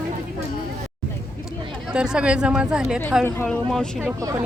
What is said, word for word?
तर सगळे जमा झालेत हळूहळू. मावशी लोक पण